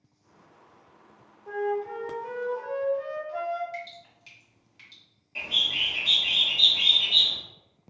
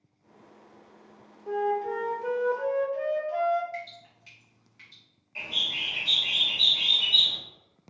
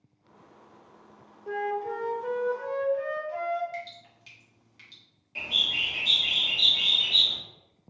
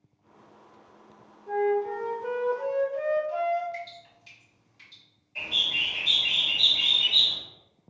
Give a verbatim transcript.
(no speech)